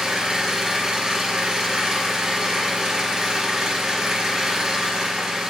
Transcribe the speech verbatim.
(no speech)